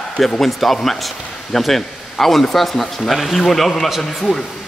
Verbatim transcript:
whoever wins the other match. You know what I'm saying? I won the first match. And, and then he won the other match and you fought him.